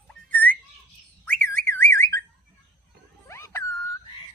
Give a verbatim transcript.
(no speech)